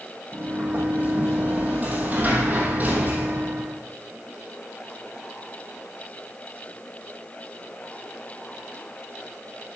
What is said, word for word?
(no speech)